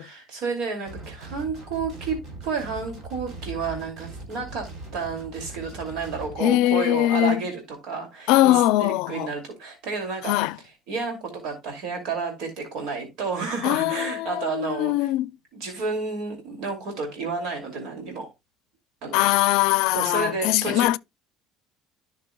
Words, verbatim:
それでなんか反抗期っぽい反抗期はなんかなかったんですけど、多分なんだろう、こう声を荒げるとかヒステリックになると。だけどなんかはい。嫌なことがあったら部屋から出てこないとあとああの自分のこと言わないので何にもあのそうそれあ、ああ、確かに、まで途中あ、